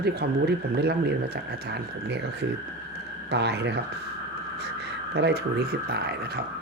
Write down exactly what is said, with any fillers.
ที่ความรู้ที่ผมได้ร่ำเรียนมาจากอาจารย์ผมเนี่ยก็คือตายนะครับถ้าได้ถูกนี่คือตายนะครับ